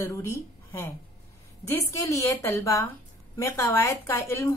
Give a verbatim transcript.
जरूरी है, जिसके लिए तलबा में कवायद का इल्म